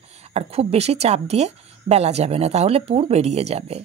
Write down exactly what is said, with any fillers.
আর খুব বেশি চাপ দিয়ে বেলা যাবে না, তাহলে পুর বেরিয়ে যাবে।